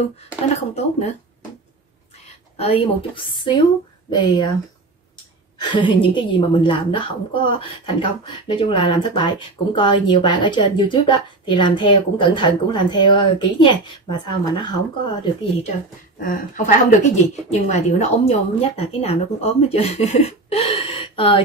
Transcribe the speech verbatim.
nó không tốt nữa. Ơi, một chút xíu về những cái gì mà mình làm nó không có thành công, nói chung là làm thất bại. Cũng coi nhiều bạn ở trên YouTube đó thì làm theo cũng cẩn thận, cũng làm theo kỹ nha, mà sao mà nó không có được cái gì hết trơn. À, không phải không được cái gì, nhưng mà điều nó ốm nhôm nhất là cái nào nó cũng ốm hết trơn. à,